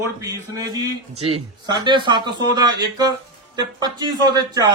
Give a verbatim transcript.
ਹੋਰ ਪੀਸ ਨੇ ਜੀ ਜੀ ਸਾਢੇ ਸੱਤ ਸੌ ਦਾ ਇੱਕ ਤੇ ਪੱਚੀ ਸੌ ਦੇ ਚਾਰ।